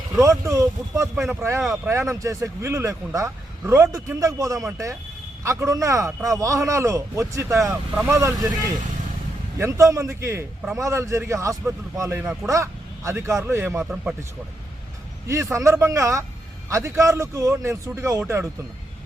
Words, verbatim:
Road footpath పైన ప్రయా ప్రయాణం చేసే వీలు లేకుండా రోడ్డు కిందకు పోదామంటే అక్కడున్న ట్రా వాహనాలు వచ్చి ప్రమాదాలు జరిగి ఎంతోమందికి ప్రమాదాలు జరిగి ఆసుపత్రులు పాలైనా కూడా అధికారులు ఏమాత్రం పట్టించుకోవడం. ఈ సందర్భంగా అధికారులకు నేను సూటిగా ఒకటే అడుగుతున్నా,